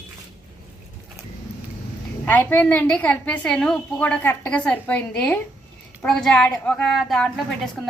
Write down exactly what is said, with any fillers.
అయిపోయిందండి, కలిపేసాను. ఉప్పు కూడా కరెక్ట్గా సరిపోయింది. ఇప్పుడు ఒక జాడి ఒక దాంట్లో పెట్టేసుకుందాం.